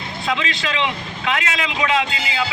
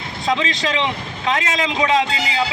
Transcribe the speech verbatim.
sub register కార్యాలయం కూడా దీన్ని